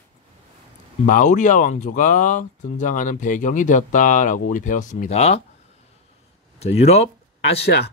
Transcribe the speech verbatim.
마우리아 왕조가 등장하는 배경이 되었다라고 우리 배웠습니다. 자, 유럽, 아시아